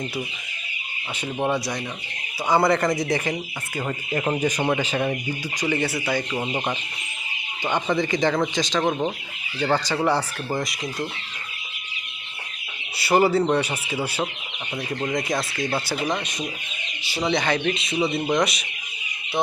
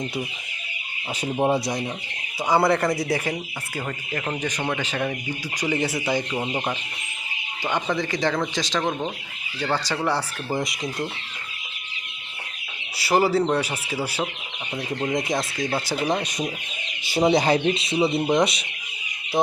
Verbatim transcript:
কিন্তু আসলে বলা যায় না। তো আমার এখানে যে দেখেন আজকে হয়তো এখন যে সময়টা সেখানে বিদ্যুৎ চলে গেছে, তাই একটু অন্ধকার। তো আপনাদেরকে দেখানোর চেষ্টা করব যে বাচ্চাগুলো আজকে বয়স কিন্তু ষোলো দিন বয়স আজকে। দর্শক আপনাদেরকে বলে রাখি, আজকে এই বাচ্চাগুলো সোনালী হাইব্রিড ষোলো দিন বয়স।